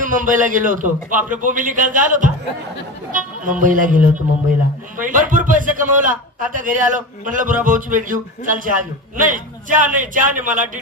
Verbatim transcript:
मुंबईला गेलो होतो. बापरे, बोमिली काल झालं होता. मुंबईला गेलो होतो. मुंबईला भरपूर पैसे कमवला. आता घरी आलो, म्हणलं बुरा भाऊची भेट घेऊ. चाल चहा घेऊ. नाही चहा नाही, चहा नाही मला